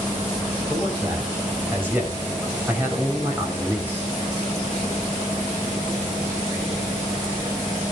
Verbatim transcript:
But what's that? As yet, I had only my eye on Reese.